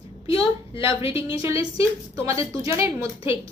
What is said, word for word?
pure love reading নিয়ে চলে এসেছি তোমাদের দুজনের মধ্যে